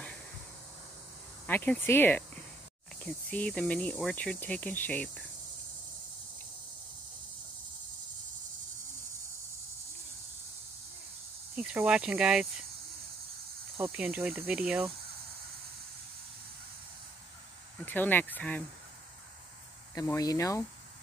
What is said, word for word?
I can see it. I can see the mini orchard taking shape. Thanks for watching, guys. Hope you enjoyed the video. Until next time, the more you know,